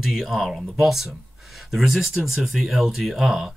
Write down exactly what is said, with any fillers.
D R on the bottom. The resistance of the L D R